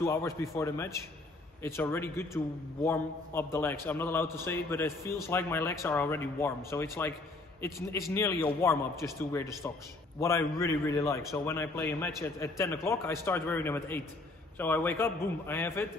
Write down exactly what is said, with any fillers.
two hours before the match, it's already good to warm up the legs. I'm not allowed to say it, but it feels like my legs are already warm. So it's like, it's, it's nearly a warm-up just to wear the stocks. What I really, really like. So when I play a match at, at ten o'clock, I start wearing them at eight. So I wake up, boom, I have it.